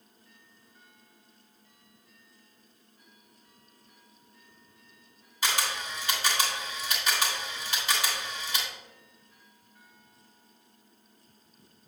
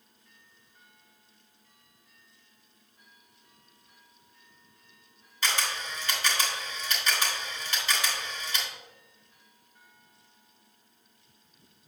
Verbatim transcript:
(no speech)